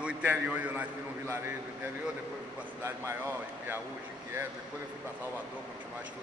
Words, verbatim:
do interior, eu nasci num vilarejo do interior, depois fui para a cidade maior, em Piauí, Chiquié, depois eu fui para Salvador, continuar estudando.